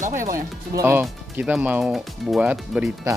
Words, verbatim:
Apa ya Bang ya sebelumnya? Oh, kita mau buat berita